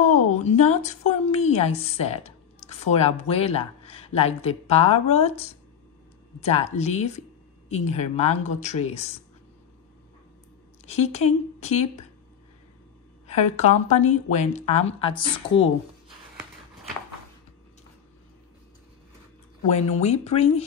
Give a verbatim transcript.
Oh, not for me, I said. For Abuela, like the parrots that live in her mango trees. He can keep her company when I'm at school. When we bring